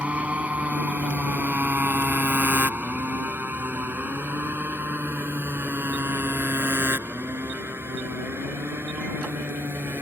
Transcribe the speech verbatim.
(no speech)